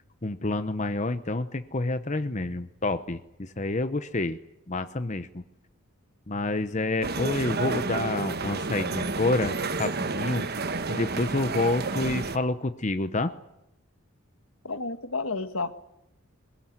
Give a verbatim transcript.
Um plano maior, então tem que correr atrás mesmo. Top. Isso aí eu gostei. Massa mesmo. Mas é, oi, eu vou dar uma saída agora, rapidinho, e depois eu volto e falo contigo, tá? Pronto, beleza.